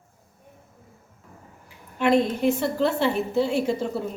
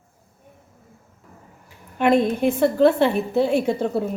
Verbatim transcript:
आणि हे सगळं साहित्य एकत्र करून